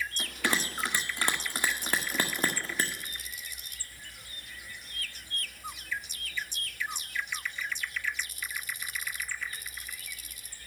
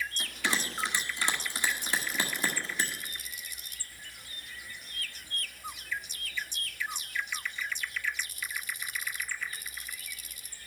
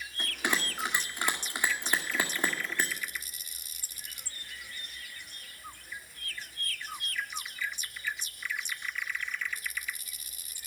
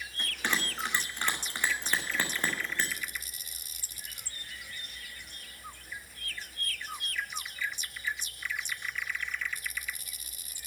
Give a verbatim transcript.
(no speech)